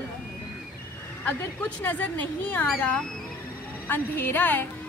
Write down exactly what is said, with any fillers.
अगर कुछ नज़र नहीं आ रहा, अंधेरा है,